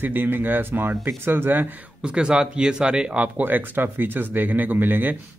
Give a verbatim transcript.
Dimming है, smart pixels है, उसके साथ ये सारे आपको एक्स्ट्रा फीचर्स देखने को मिलेंगे।